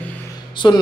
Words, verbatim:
So